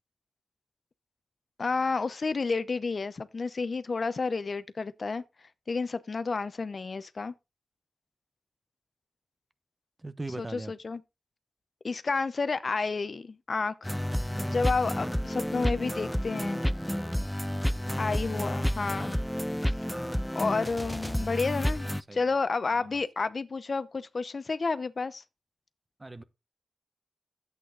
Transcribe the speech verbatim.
आ, उससे रिलेटेड ही है, सपने से ही थोड़ा सा रिलेट करता है, लेकिन सपना तो आंसर नहीं है इसका। चल तू ही बता सोचो दे अब। सोचो। इसका आंसर है आई, आंख। जब आप सपनों में भी देखते हैं, आई हुआ, हाँ। और अम, बढ़िया था ना। सही चलो, है। अब आप हाँ। भी आप भी पूछो, अब कुछ क्वेश्चन है क्या आपके पास? अरे